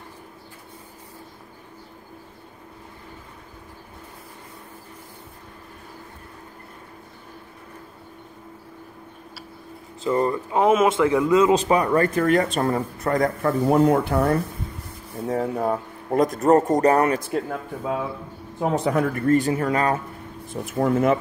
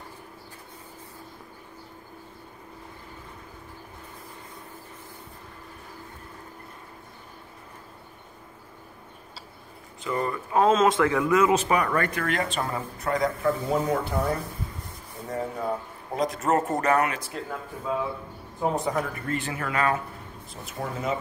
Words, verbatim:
So almost like a little spot right there yet, so I'm going to try that probably one more time. And then uh, we'll let the drill cool down. It's getting up to about, it's almost one hundred degrees in here now, so it's warming up.